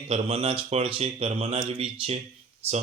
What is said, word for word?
કર્મના જ ફળ છે, કર્મના જ બીજ છે।